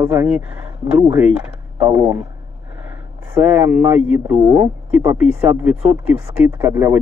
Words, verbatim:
Взагалі другий талон. Це на їду, типа п'ятдесят відсотків скидка для водія.